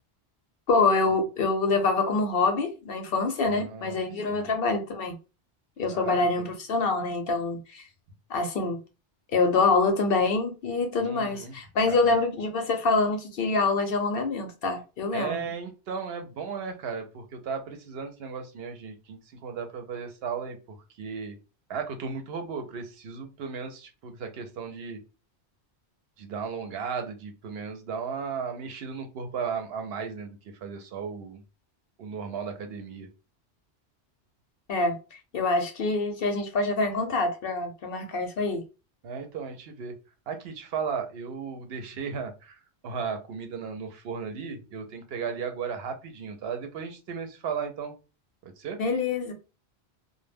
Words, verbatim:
Pô, eu, eu levava como hobby na infância, né? Mas aí virou meu trabalho também. Eu sou bailarina profissional, né? Então, assim, eu dou aula também e tudo mais. Uhum. Mas eu lembro de você falando que queria aula de alongamento, tá? Eu lembro. É, então, é bom, né, cara? Porque eu tava precisando desse negócio mesmo, a gente tinha que se encontrar pra fazer essa aula aí, porque, cara, que eu tô muito robô, eu preciso, pelo menos, tipo, essa questão de, de dar uma alongada, de pelo menos dar uma mexida no corpo a, a mais, né, do que fazer só o, o normal da academia. É, eu acho que, que a gente pode entrar em contato pra, pra marcar isso aí. É, então, a gente vê. Aqui, te falar, eu deixei a, a comida na- no forno ali, eu tenho que pegar ali agora rapidinho, tá? Depois a gente termina de se falar, então. Pode ser? Beleza.